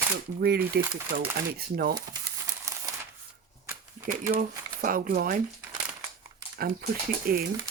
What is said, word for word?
look really difficult, and it's not. Get your fold line and push it in